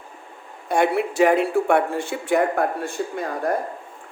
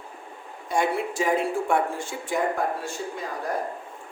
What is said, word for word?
admit Z into partnership, Z partnership में आ रहा है